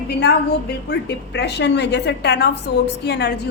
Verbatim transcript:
बिना वो बिल्कुल डिप्रेशन में, जैसे टेन ऑफ सोर्ड्स की एनर्जी